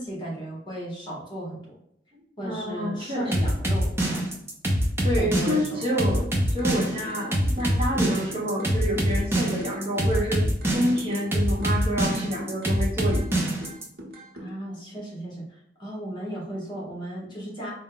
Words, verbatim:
其感觉会少做很多，或者是顺着羊肉。对，就是其实我其实我家在家里的时候，就是有别人送的羊肉，或者是冬天，就是我妈说要吃羊肉，就会做一次。啊，确实确实。然后我们也会做，我们就是家